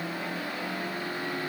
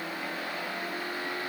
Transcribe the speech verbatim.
(no speech)